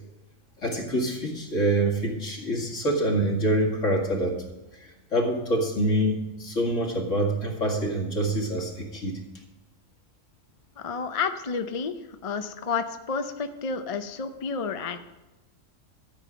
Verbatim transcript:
Atticus Fitch, uh, Fitch is such an enduring character that that book taught me so much about empathy and justice as a kid. Oh, absolutely. Uh, Scott's perspective is so pure and